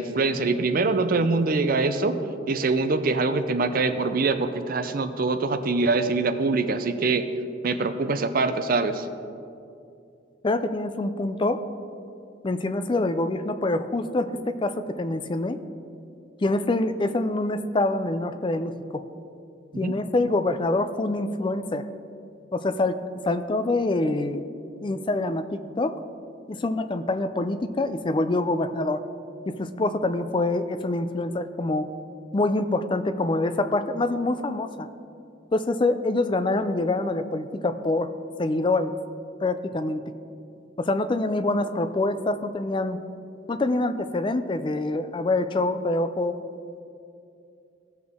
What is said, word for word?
influencer. Y primero, no todo el mundo llega a eso. Y segundo, que es algo que te marca de por vida porque estás haciendo todas tus actividades y vida pública. Así que me preocupa esa parte, ¿sabes? Creo que tienes un punto. Mencionas lo del gobierno, pero justo en este caso que te mencioné, tienes el, es en un estado en el norte de México. Tienes el gobernador fue un influencer. O sea, sal, saltó de Instagram a TikTok, hizo una campaña política y se volvió gobernador. Y su esposo también fue, es una influencer como muy importante como de esa parte, más bien muy famosa. Entonces ellos ganaron y llegaron a la política por seguidores, prácticamente. O sea, no tenían ni buenas propuestas, no tenían, no tenían antecedentes de haber hecho trabajo